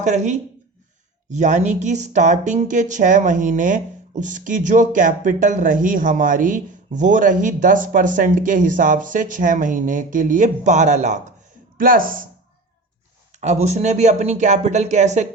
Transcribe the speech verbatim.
रही, यानी कि स्टार्टिंग के छह महीने उसकी जो कैपिटल रही हमारी वो रही दस परसेंट के हिसाब से छह महीने के लिए बारह लाख प्लस अब उसने भी अपनी कैपिटल कैसे